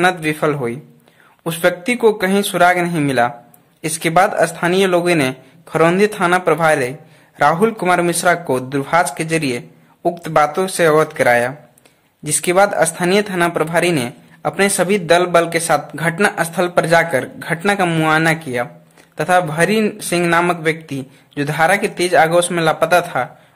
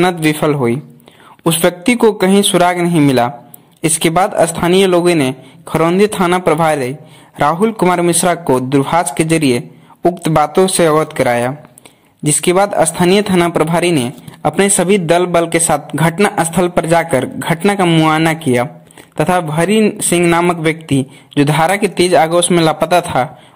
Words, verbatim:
मेहनत विफल हुई। उस व्यक्ति को कहीं सुराग नहीं मिला। इसके बाद स्थानीय लोगों ने खरौंदी थाना प्रभारी राहुल कुमार मिश्रा को दूरभाष के जरिए उक्त बातों से अवगत कराया, जिसके बाद स्थानीय थाना प्रभारी ने अपने सभी दल बल के साथ घटना स्थल पर जाकर घटना का मुआयना किया तथा भरी सिंह नामक व्यक्ति जो धारा के तेज आगोश में लापता था